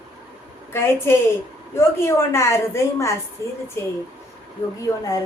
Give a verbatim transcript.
કહે છે યોગીઓના હૃદયમાં સ્થિર છે. યોગીઓના